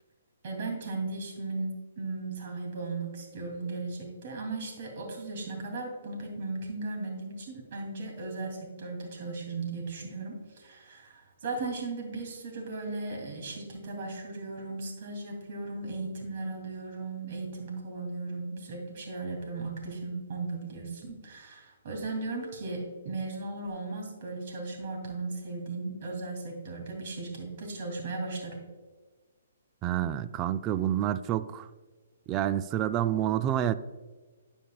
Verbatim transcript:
E, Ben kendi işimin mm, sahibi olmak istiyorum gelecekte. Ama işte otuz yaşına kadar bunu pek mümkün görmediğim için önce özel sektörde çalışırım diye düşünüyorum. Zaten şimdi bir sürü böyle e, şirkete başvuruyorum, staj yapıyorum, eğitimler alıyorum, eğitim kovalıyorum. Sürekli bir şeyler yapıyorum, aktifim, onu da biliyorsun. O yüzden diyorum ki mezun olur olmaz böyle çalışma ortamını sevdiğim özel sektörde bir şirkette çalışmaya başlarım. Ha kanka bunlar çok yani sıradan monoton hayat